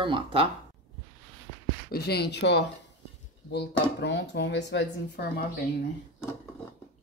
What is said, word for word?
formar, tá? Gente, ó, o bolo tá pronto. Vamos ver se vai desenformar bem, né?